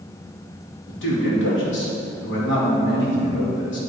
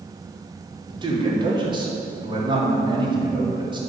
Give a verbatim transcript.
Do get purchase, who had not known anything of this.